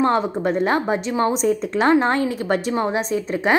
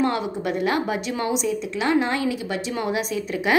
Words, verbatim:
மாவுக்கு பதிலாக பஜ்ஜி மாவும் சேர்த்துக்கலாம். நான் இன்றைக்கி பஜ்ஜி மாவு தான் சேர்த்துருக்கேன்.